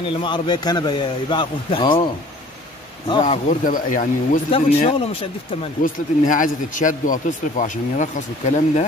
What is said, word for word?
اللي معاه عربيه كنبه يباع خرده. اه يباع خرده بقى، يعني وصلت ان هي شغله مش هديك ثمنها، وصلت ان هي عايزه تتشد وهتصرف عشان يرخص والكلام ده.